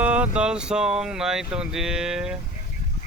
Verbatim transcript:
dalsong na itong di